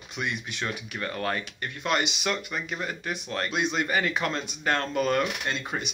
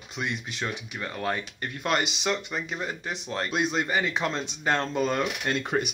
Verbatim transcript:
please be sure to give it a like. If you thought it sucked, then give it a dislike. Please leave any comments down below, any criticism.